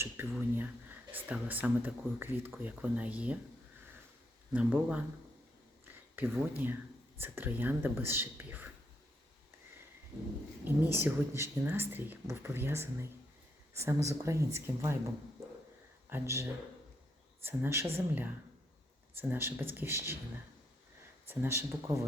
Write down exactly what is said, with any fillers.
щоб півонія стала саме такою квіткою, як вона є. Number one. Півонія – це троянда без шипів. І мій сьогоднішній настрій був пов'язаний саме з українським вайбом. Адже це наша земля, це наша батьківщина, це наша Буковина.